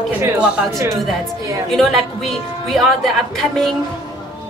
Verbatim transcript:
can True. we go about True. to do that? Yeah. You know, like we we are the upcoming